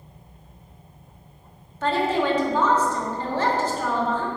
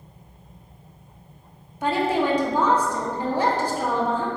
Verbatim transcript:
But if they went to Boston and left Estralla behind,